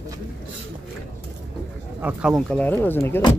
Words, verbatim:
Kolonkaları özünə görə